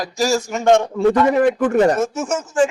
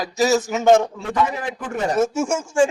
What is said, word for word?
చేసుకుంటారు, ముద్దుగా పెట్టుకుంటారు కదా.